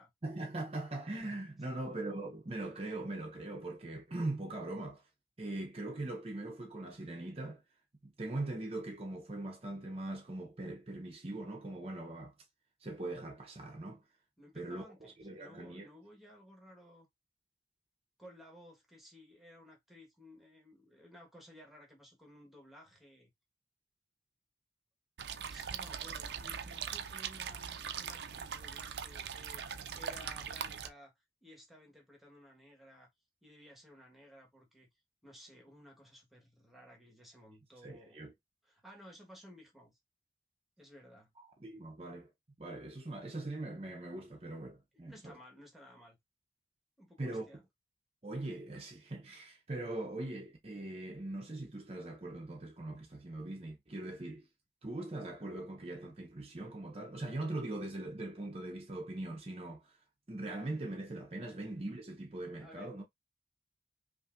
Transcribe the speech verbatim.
No, no, pero me lo creo, me lo creo, porque poca broma. Eh, creo que lo primero fue con La Sirenita. Tengo entendido que como fue bastante más como per- permisivo, ¿no? Como, bueno, va, se puede dejar pasar, ¿no? No Pero empezó luego antes, pasó de no hubo, no Blancanieves. hubo ya algo raro con la voz, que sí, era una actriz, mm, eh, una cosa ya rara que pasó con un doblaje. Es que no me acuerdo. Y encima que, que la, que la actriz de doblaje eh, era blanca y estaba interpretando una negra y debía ser una negra porque, no sé, hubo una cosa súper rara que ya se ¿En montó. serio? Ah, no, eso pasó en Big Mouth, es verdad. Big Mouth, vale, vale. Eso es una, esa serie me, me, me gusta, pero bueno, No está eso. mal, no está nada mal. Un poco Pero, bestia. oye, eh, sí, pero oye, eh, no sé si tú estás de acuerdo entonces con lo que está haciendo Disney. Quiero decir, ¿tú estás de acuerdo con que haya tanta inclusión como tal? O sea, yo no te lo digo desde el del punto de vista de opinión, sino realmente merece la pena, es vendible ese tipo de A mercado, ver, ¿no?